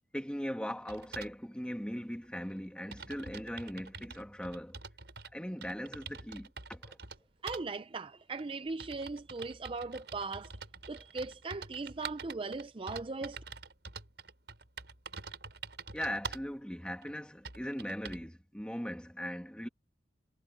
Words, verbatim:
taking a walk outside, cooking a meal with family, and still enjoying Netflix or travel. I mean, balance is the key. I like that. And maybe sharing stories about the past with kids can teach them to value small joys. Yeah, absolutely. Happiness is in memories, moments, and